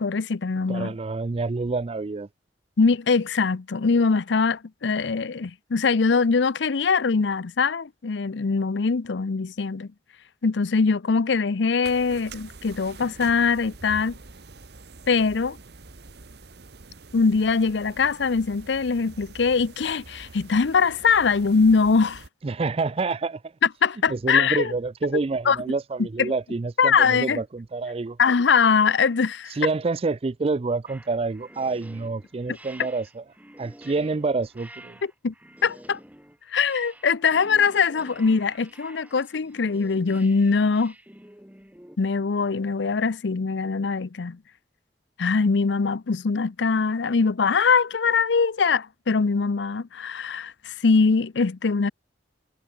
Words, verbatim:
pobrecita mi mamá. para no dañarle la Navidad. Mi, exacto, mi mamá estaba, eh, o sea, yo no, yo no quería arruinar, ¿sabes? El, el momento en diciembre. Entonces yo como que dejé que todo pasara y tal, pero un día llegué a la casa, me senté, les expliqué, ¿y qué? ¿Estás embarazada? Y yo, no. Eso es lo primero que se imaginan las familias latinas cuando uno les va ¿Sabes? a contar algo. Ajá, Siéntense aquí que les voy a contar algo. Ay, no, ¿quién está embarazada? ¿A quién embarazó? Pero ¿estás embarazada? Eso fue- Mira, es que es una cosa increíble. Yo no me voy, me voy a Brasil, me gané una beca. Ay, mi mamá puso una cara, mi papá, ay, qué maravilla. Pero mi mamá, sí, este, una